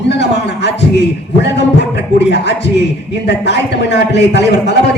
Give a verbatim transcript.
உன்னதமான ஆட்சியை, உலகம் போற்றக்கூடிய ஆட்சியை இந்த தாய் தமிழ்நாட்டிலே தலைவர் தளபதி